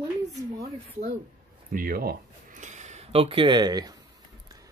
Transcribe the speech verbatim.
When does water float? Yeah. Okay.